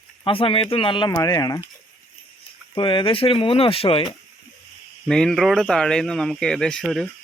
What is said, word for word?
ആ സമയത്ത് നല്ല മഴയാണ്. ഇപ്പോൾ ഏകദേശം ഒരു മൂന്ന് വർഷമായി മെയിൻ റോഡ് താഴെ നിന്ന് നമുക്ക് ഏകദേശം ഒരു